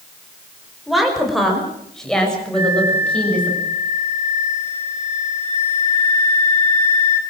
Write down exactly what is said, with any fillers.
"Why, Papa?" she asked with a look of keen disappointment.